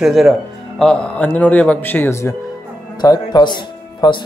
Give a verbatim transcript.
Şeylere. Aa, annen oraya bak bir şey yazıyor. Type pass pass